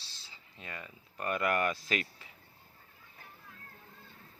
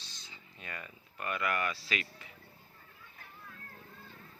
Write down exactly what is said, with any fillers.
Yan, para safe.